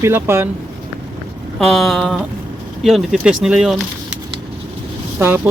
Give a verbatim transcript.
pilapan, uh, yun, ititest nila yon. Tapos